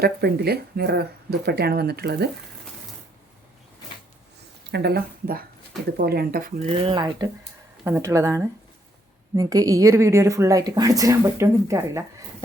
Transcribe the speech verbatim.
ടക്ക് പ്രിൻറ്റിൽ mirror ദുപ്പട്ടയാണ് വന്നിട്ടുള്ളത്. കണ്ടല്ലോ, ഇതാ ഇതുപോലെയാണ് കേട്ടോ ഫുള്ളായിട്ട് വന്നിട്ടുള്ളതാണ്. നിങ്ങൾക്ക് ഈ ഒരു വീഡിയോയിൽ ഫുള്ളായിട്ട് കാണിച്ചു തരാൻ പറ്റുമെന്ന് എനിക്കറിയില്ല.